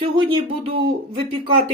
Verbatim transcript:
Сьогодні буду випікати